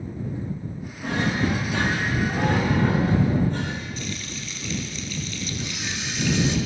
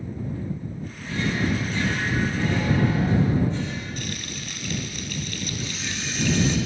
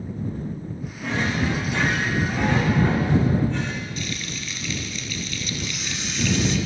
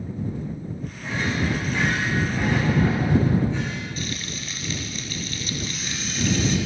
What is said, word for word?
(no speech)